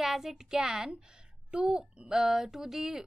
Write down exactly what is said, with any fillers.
as it can to uh, to the